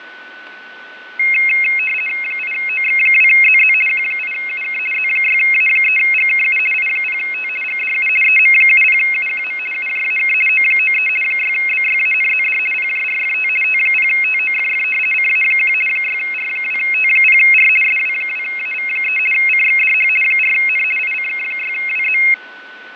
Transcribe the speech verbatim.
(no speech)